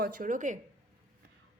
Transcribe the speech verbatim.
বছর। ওকে,